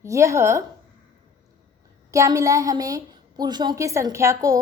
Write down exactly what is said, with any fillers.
यह क्या मिला है हमें, पुरुषों की संख्या को